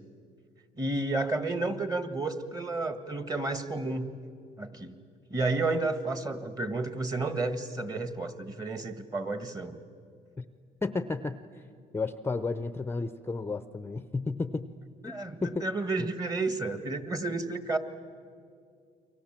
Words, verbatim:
E acabei não pegando gosto pela, pelo que é mais comum aqui. E aí eu ainda faço a, a pergunta que você não deve saber a resposta, a diferença entre pagode e samba. Eu acho que pagode entra na lista que eu não gosto também. É, eu não vejo diferença, eu queria que você me explicasse.